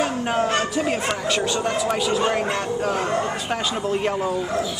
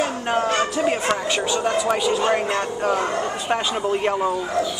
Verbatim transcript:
And uh, tibia fracture, so that's why she's wearing that uh, fashionable yellow